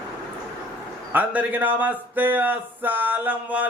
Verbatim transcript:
అందరికీ నమస్తే, అస్సలాం వాలేకుం.